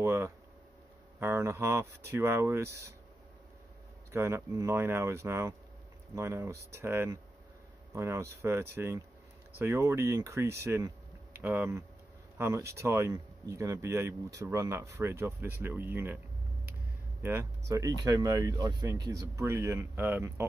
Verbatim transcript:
Uh, hour and a half, two hours. It's going up nine hours now. Nine hours ten, nine hours thirteen. So you're already increasing um, how much time you're going to be able to run that fridge off this little unit. Yeah. So eco mode, I think, is a brilliant um, option.